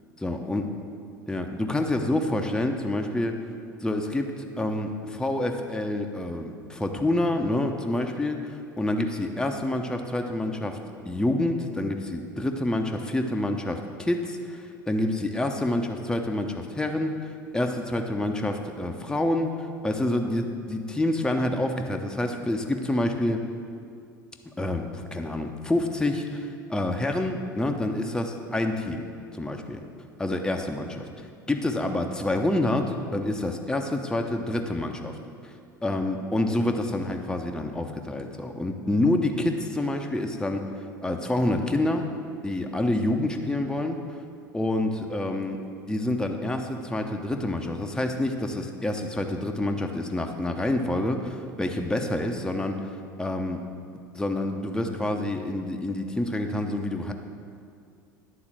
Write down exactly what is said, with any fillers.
So, und ja, du kannst dir das so vorstellen, zum Beispiel, so es gibt ähm, VfL äh, Fortuna, ne, zum Beispiel, und dann gibt es die erste Mannschaft, zweite Mannschaft Jugend, dann gibt es die dritte Mannschaft, vierte Mannschaft Kids, dann gibt es die erste Mannschaft, zweite Mannschaft Herren, erste, zweite Mannschaft äh, Frauen, weißt du, so die, die Teams werden halt aufgeteilt. Das heißt, es gibt zum Beispiel, äh, keine Ahnung, fünfzig äh, Herren, ne, dann ist das ein Team zum Beispiel, also erste Mannschaft. Gibt es aber zweihundert, dann ist das erste, zweite, dritte Mannschaft. Ähm, und so wird das dann halt quasi dann aufgeteilt. So. Und nur die Kids zum Beispiel ist dann äh, zweihundert Kinder, die alle Jugend spielen wollen. Und ähm, die sind dann erste, zweite, dritte Mannschaft. Das heißt nicht, dass das erste, zweite, dritte Mannschaft ist nach einer Reihenfolge, welche besser ist, sondern, ähm, sondern du wirst quasi in die, in die Teams reingetan, so wie du halt